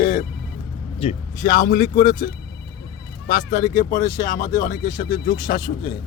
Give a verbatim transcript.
সে আওয়ামী লীগ করেছে, পাঁচ তারিখের পরে সে আমাদের অনেকের সাথে যোগ শাসকে